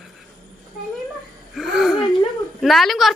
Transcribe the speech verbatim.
എന്നാലും